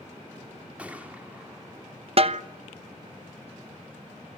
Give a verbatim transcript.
(no speech)